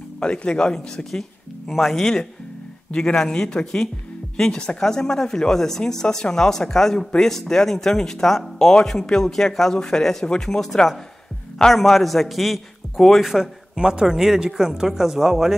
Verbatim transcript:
Olha que legal, gente, isso aqui. Uma ilha de granito aqui. Gente, essa casa é maravilhosa, é sensacional essa casa e o preço dela, então, gente, tá ótimo pelo que a casa oferece. Eu vou te mostrar armários aqui, coifa, uma torneira de cantor casual, olha